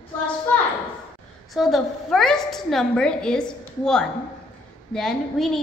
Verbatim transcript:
plus five. So the first number is one. Then we need